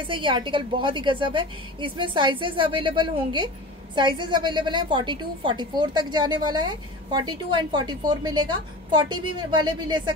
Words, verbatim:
ऐसे ये आर्टिकल बहुत ही गजब है। इसमें साइजेस अवेलेबल होंगे, साइजेस अवेलेबल है बयालीस, चौवालीस तक जाने वाला है। बयालीस एंड चौवालीस मिलेगा, चालीस भी वाले भी ले सकते